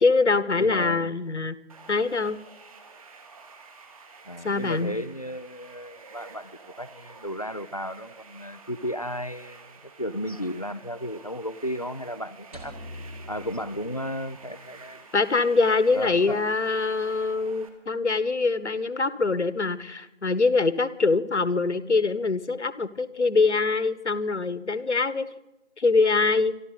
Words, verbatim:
chứ đâu phải là à, ấy đâu. À, sao bạn? Thế bạn bạn chỉ phụ trách đầu ra đầu vào đúng không? Còn kê pê i các kiểu thì mình chỉ làm theo cái hệ thống của công ty đó, hay là bạn cũng set up, à, của bạn cũng uh, sẽ, sẽ phải tham gia với à, lại uh, tham gia với ban giám đốc rồi để mà uh, với lại các trưởng phòng rồi này kia để mình set up một cái kê pê i, xong rồi đánh giá cái kê pê i